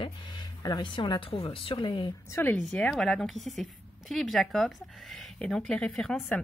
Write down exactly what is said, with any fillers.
Alors ici on la trouve sur les, sur les lisières. Voilà, donc ici c'est Philippe Jacobs. Et donc les références